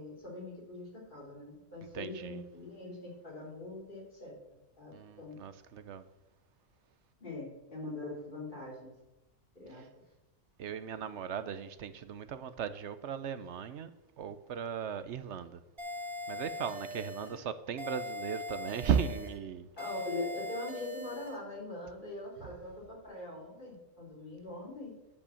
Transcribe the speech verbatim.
só demite por justa causa, né? Então, se eles Entendi. demitirem, eles têm que pagar multa e etc, sabe? Hum, Então, nossa, que legal. é, é uma das vantagens, entre aspas. Eu e minha namorada, a gente tem tido muita vontade de ir ou pra Alemanha ou pra Irlanda. Mas aí falam, né, que a Irlanda só tem brasileiro também e... Ah, olha, eu tenho uma amiga que mora lá na Irlanda e ela fala que ela foi pra praia ontem, no domingo ontem,